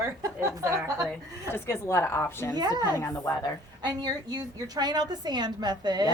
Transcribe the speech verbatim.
Exactly. Just gives a lot of options yes. depending on the weather. And you're you, you're trying out the sand method. Yeah.